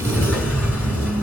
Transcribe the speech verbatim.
(no speech)